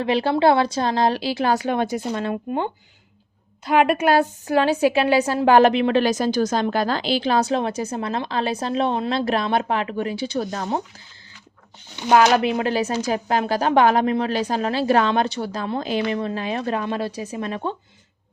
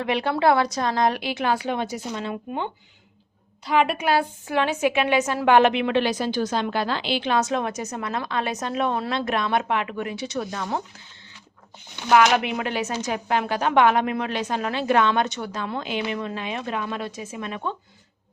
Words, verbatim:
Welcome to our channel. ఈ క్లాస్లో వచ్చేసి మనము థర్డ్ క్లాస్లోని సెకండ్ లెసన్ బాలభీముడు లెసన్ చూసాం కదా. ఈ క్లాస్లో వచ్చేసి మనం ఆ లెసన్లో ఉన్న గ్రామర్ పార్ట్ గురించి చూద్దాము. బాలభీముడు లెసన్ చెప్పాం కదా, బాలభీముడు లెసన్లోనే గ్రామర్ చూద్దాము ఏమేమి ఉన్నాయో. గ్రామర్ వచ్చేసి మనకు